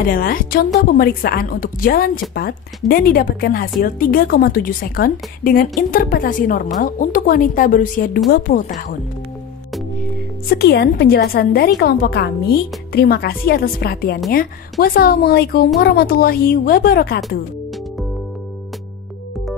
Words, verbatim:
adalah contoh pemeriksaan untuk jalan cepat dan didapatkan hasil tiga koma tujuh sekon dengan interpretasi normal untuk wanita berusia dua puluh tahun. Sekian penjelasan dari kelompok kami. Terima kasih atas perhatiannya. Wassalamualaikum warahmatullahi wabarakatuh.